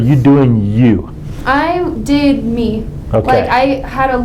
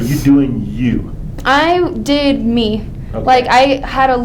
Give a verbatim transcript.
You doing you? I did me. Okay. Like, I had a